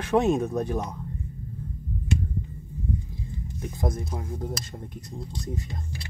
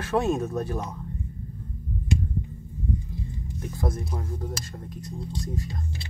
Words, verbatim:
Achou ainda do lado de lá, ó. Tem que fazer com a ajuda da chave aqui, que senão não consigo enfiar.